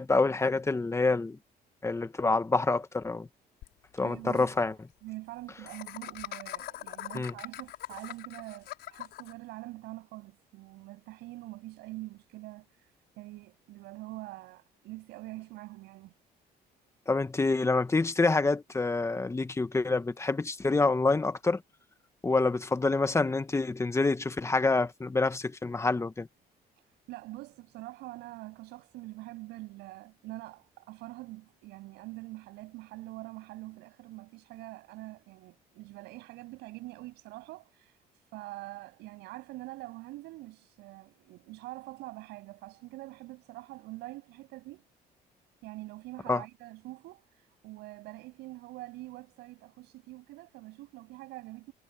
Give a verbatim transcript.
أوي الحاجات اللي هي ال- اللي بتبقى على البحر أكتر، أو بتبقى ايوه متطرفة بالظبط. يعني. هي فعلا بتبقى هدوء، ويعني مم. انت عايشة في عالم كده تحسه غير العالم بتاعنا خالص، ومرتاحين ومفيش اي مشكلة. يعني بيبقى اللي هو نفسي قوي اعيش معاهم يعني. طب انت لما بتيجي تشتري حاجات آه، ليكي وكده، بتحبي تشتريها اونلاين اكتر، ولا بتفضلي مثلا ان انت تنزلي تشوفي الحاجة في- بنفسك في المحل وكده؟ لا بص، بصراحة انا كشخص مش بحب ال- ان انا افرهد، يعني انزل محلات محل ورا محل وفي الاخر مفيش حاجة. انا يعني مش بلاقي حاجات بتعجبني قوي بصراحة. ف يعني عارفة ان انا لو هنزل مش مش هعرف اطلع بحاجة، فعشان كده بحب بصراحة الاونلاين في الحتة دي. يعني لو في محل اه. عايزة اشوفه وبلاقي فيه ان هو ليه ويب سايت اخش فيه وكده، فبشوف لو في حاجة عجبتني